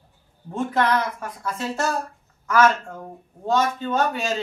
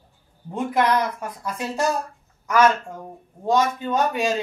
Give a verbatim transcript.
भूतकाळ असेल तर आर, वॉज किंवा वेअर